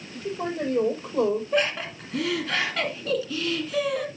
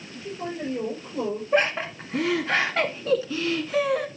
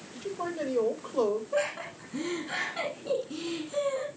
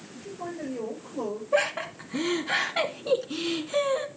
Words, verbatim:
Did you find any old clothes?